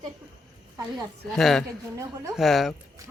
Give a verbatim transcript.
হ্যাঁ হ্যাঁ